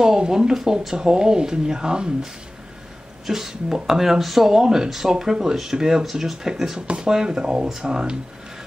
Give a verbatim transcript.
So wonderful to hold in your hands. Just, I mean, I'm so honoured, so privileged to be able to just pick this up and play with it all the time.